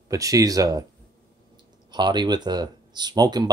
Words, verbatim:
But she's a hottie with a smoking